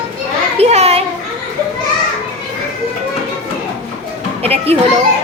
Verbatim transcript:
কি হয়? এটা কি হলো?